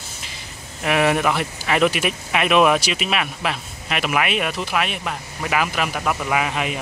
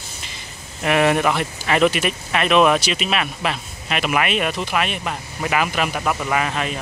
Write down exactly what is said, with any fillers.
អ្នកដល់ឲ្យអាចរត់តិចអាចរកជាវទិញបានបាទហើយតម្លៃធូរថ្លៃទេបាទមួយដើមត្រឹមតែដប់ដុល្លារហើយ